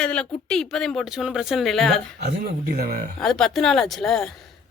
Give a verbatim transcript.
இதுல குட்டி இப்பதான் போட்டுச்சு, ஒன்றும் பிரச்சனை இல்லை. அதுவுமே குட்டி தானே, அது பத்து நாள் ஆச்சுல.